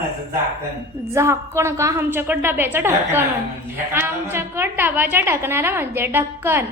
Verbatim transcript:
झाकण का? आमच्याकडे डब्याचं ढक्कन, आमच्याकडे डबाच्या ढकणाला म्हणजे ढक्कन.